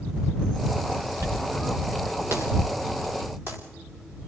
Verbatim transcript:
(no speech)